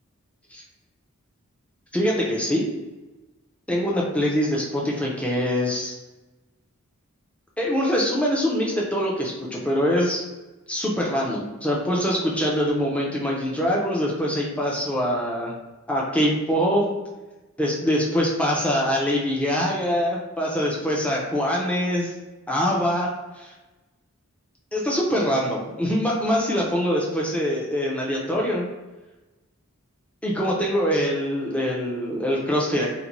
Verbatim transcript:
Fíjate que sí, tengo una playlist de Spotify que es, en un resumen es un mix de todo lo que escucho, pero es súper random. O sea, puedo estar escuchando de un momento Imagine Dragons, después ahí paso a, a K-pop, des- después pasa a Lady Gaga, pasa después a Juanes, ABBA. Está súper random, M- más si la pongo después eh, en aleatorio. Y como tengo el, el, el Crossfire